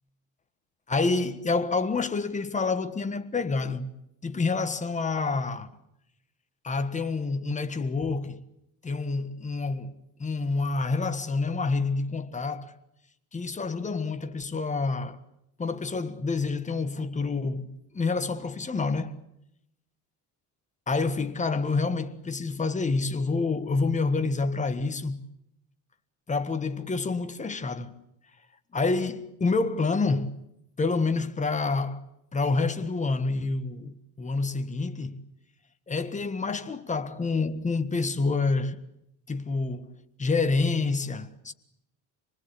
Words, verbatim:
Aí, al- algumas coisas que ele falava eu tinha me apegado. Tipo, em relação a, a ter um, um network, ter um, um, uma relação, né? Uma rede de contatos, que isso ajuda muito a pessoa, quando a pessoa deseja ter um futuro em relação ao profissional, né? Aí eu fico, caramba, eu realmente preciso fazer isso. Eu vou, eu vou me organizar para isso, para poder, porque eu sou muito fechado. Aí o meu plano, pelo menos para para o resto do ano e o, o ano seguinte, é ter mais contato com, com pessoas, tipo gerência.